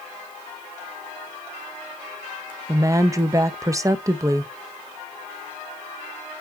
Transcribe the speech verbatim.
The man drew back perceptibly.